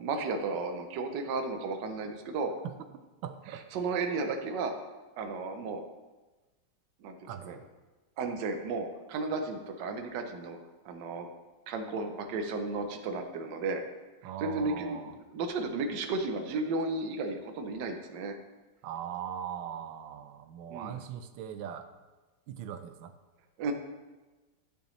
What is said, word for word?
マフィアとの協定があるのかわかんないですけどそのエリアだけはあのもうなんていうんですかね、安全、もうカナダ人とかアメリカ人のあの観光バケーションの地となってるので、全然メキどっちかというとメキシコ人は従業員以外ほとんどいないですね。ああ、もう安心して、うん、じゃあ行けるわけですな。うん。